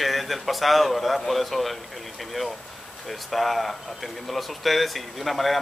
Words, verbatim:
Es del pasado, ¿verdad? Por eso el, el ingeniero está atendiéndolos a ustedes y de una manera